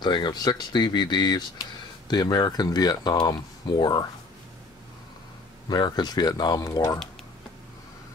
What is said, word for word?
thing of six D V Ds, the American Vietnam War. America's Vietnam War.